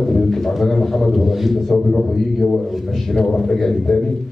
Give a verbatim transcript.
عندنا محمد ابراهيم بس هو بيروح ويجي، هو مشيناه وراح رجع لي تاني.